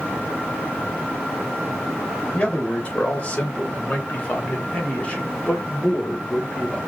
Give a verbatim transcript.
The other words were all simple and might be found in any issue, but bored would be left.